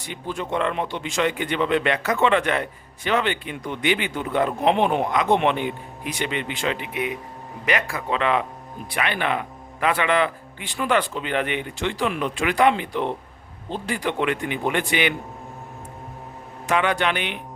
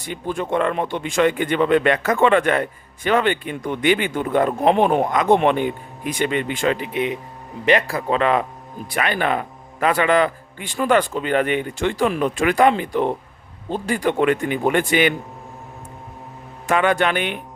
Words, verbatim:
শিব পুজো করার মতো বিষয়কে যেভাবে ব্যাখ্যা করা যায় সেভাবে কিন্তু দেবী দুর্গার গমন ও আগমনের হিসেবের বিষয়টিকে ব্যাখ্যা করা যায় না। তাছাড়া কৃষ্ণদাস কবিরাজের চৈতন্য চরিতামৃত উদ্ধৃত করে তিনি বলেছেন, তারা জানে